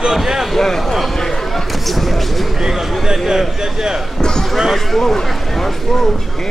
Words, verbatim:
Go jab. Yeah. There you go. Do that jab. Do that jab. March forward. March forward.